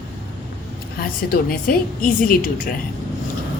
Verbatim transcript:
हाथ से तोड़ने से इजीली टूट रहा है।